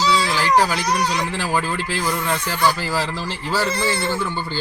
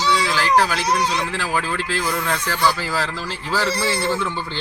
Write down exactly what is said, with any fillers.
லைட்டாக வலிக்குதுன்னு சொல்லும்போது நான் ஓடி ஓடி போய் ஒரு ஒரு ராசியாக பார்ப்பேன். இவா இருந்தவொடனே இவா இருக்கும்போது எங்களுக்கு வந்து ரொம்ப ஃப்ரீ